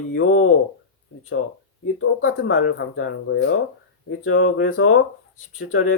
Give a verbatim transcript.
그렇죠? 이게 똑같은 말을 강조하는 거예요. 알겠죠? 그래서 십칠 절에